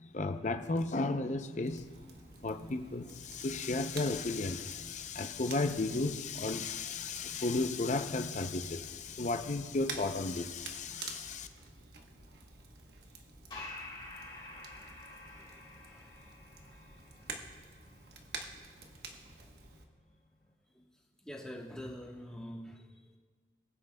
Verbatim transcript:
Uh, platforms serve as a space for people to share their opinions and provide reviews on produ- products and services. So, what is your thought on this? Yes, sir. The